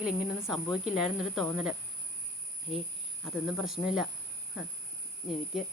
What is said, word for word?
ഇങ്ങനെയൊന്നും സംഭവിക്കില്ലായിരുന്നൊരു തോന്നൽ. ഏയ് അതൊന്നും പ്രശ്നമില്ല, എനിക്ക്